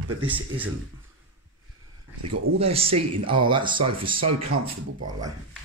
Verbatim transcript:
but this isn't. They've got all their seating. Oh, that sofa's so comfortable, by the way.